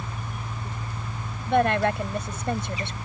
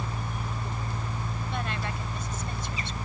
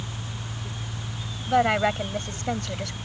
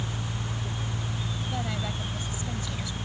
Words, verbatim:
But I reckon Missus Spencer just